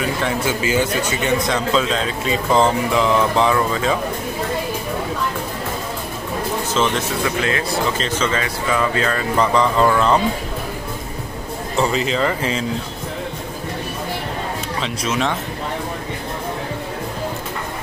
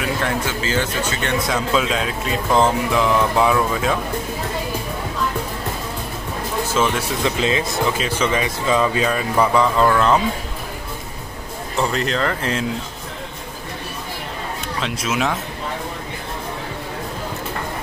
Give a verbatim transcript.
different kinds of beers which you can sample directly from the bar over here. So this is the place. Okay, so guys, uh, we are in Baba Auram over here in Anjuna.